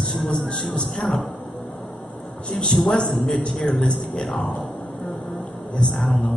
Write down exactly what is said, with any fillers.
She wasn't. She was kind of. She she wasn't materialistic at all. Mm-hmm. Yes, I don't know.